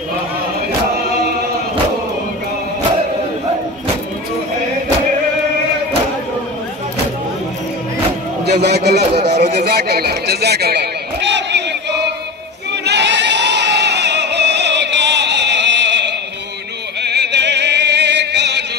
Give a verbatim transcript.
जज़ाकल्लाह ज़दारो जज़ाकल्लाह जज़ाकल्लाह